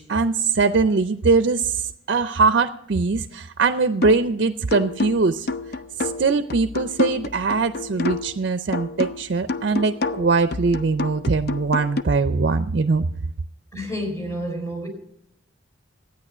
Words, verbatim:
And suddenly there is a heart piece and my brain gets confused. Still, people say it adds richness and texture, and I quietly remove them one by one, you know. you know, remove it.